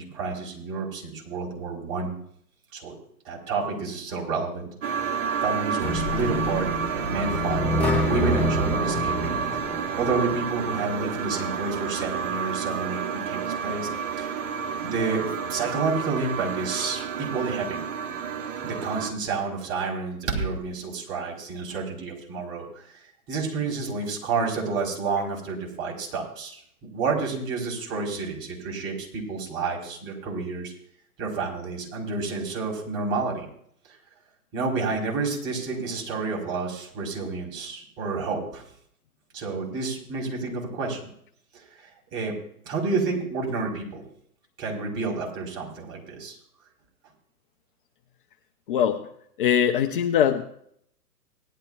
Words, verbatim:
crisis in Europe since World War One, so that topic is still relevant. Families were split apart, men fought, women and children escaping. Elderly people who had lived in the same place for seven years suddenly became displaced. The psychological impact is equally heavy. The constant sound of sirens, the fear of missile strikes, the uncertainty of tomorrow. These experiences leave scars that last long after the fight stops. War doesn't just destroy cities, it reshapes people's lives, their careers, their families, and their sense of normality. You know, behind every statistic is a story of loss, resilience, or hope. So this makes me think of a question. Uh, how do you think ordinary people can rebuild after something like this? Well, uh, I think that